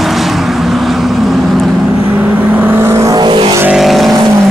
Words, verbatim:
(no speech)